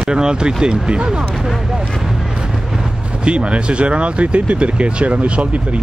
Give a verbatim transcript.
Erano altri tempi. No, no, sono adesso. Sì, ma nel senso erano altri tempi perché c'erano i soldi per i